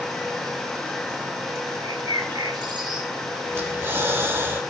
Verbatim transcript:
(no speech)